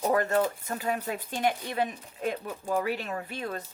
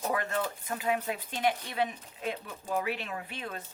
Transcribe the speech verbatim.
or they'll, sometimes I've seen it even it, while reading reviews,